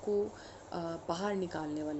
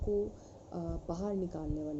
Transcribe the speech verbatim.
को बाहर निकालने वाला